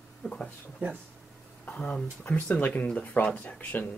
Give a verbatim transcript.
A question. Yes. Um, I'm interested in, like, in the fraud detection